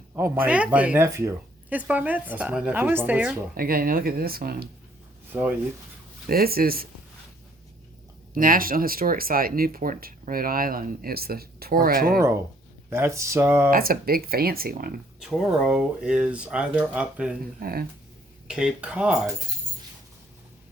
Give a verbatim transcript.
Oh, my Matthew. my nephew. His bar mitzvah. That's my nephew's I was bar there. Mitzvah. Okay, now look at this one. So you. This is National Historic Site, Newport, Rhode Island. It's the Toro. Oh, Toro. That's uh. That's a big fancy one. Toro is either up in okay. Cape Cod.